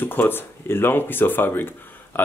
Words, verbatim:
to cut a long piece of fabric.